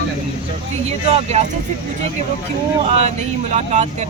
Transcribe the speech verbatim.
ये तो आप रियासत से पूछें कि वो क्यों नहीं मुलाकात करते।